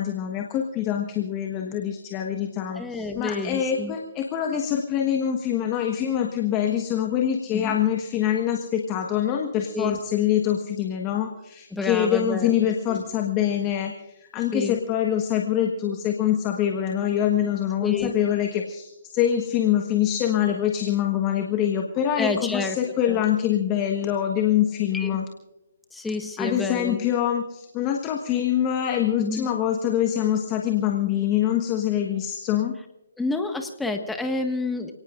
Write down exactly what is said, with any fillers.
Ti no, mi ha colpito anche quello, devo dirti la verità. Eh, Ma vedi, è sì. que è quello che sorprende in un film, no, i film più belli sono quelli che Mh-mh. hanno il finale inaspettato, non per Sì. forza il lieto fine, no, che Brava, è devono finì vero, per sì. forza bene, anche Sì. se poi lo sai pure tu, sei consapevole, no, io almeno sono Sì. consapevole che se il film finisce male poi ci rimango male pure io. Però Eh, ecco, forse è certo, quello certo. anche il bello di un Sì. film. Sì, sì, Ad è vero. esempio, un altro film è Mh-mh. L'ultima volta dove siamo stati bambini, non so se l'hai visto. No, aspetta, ehm